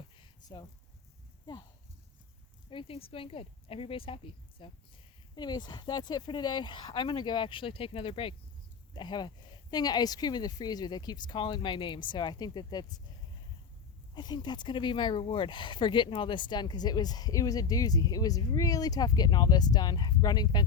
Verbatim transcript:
So yeah, everything's going good. Everybody's happy. So anyways, that's it for today. I'm gonna go actually take another break. I have a thing of ice cream in the freezer that keeps calling my name, so I think that that's I think that's gonna be my reward for getting all this done, because it was it was a doozy. It was really tough getting all this done, running fence